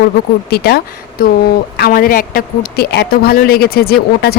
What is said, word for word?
পরবো কুর্তিটা। তো আমাদের একটা কুর্তি এত ভালো লেগেছে যে ওটা